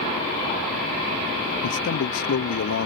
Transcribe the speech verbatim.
He stumbled slowly along